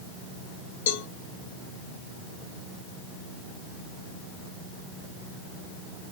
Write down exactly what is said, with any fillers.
(no speech)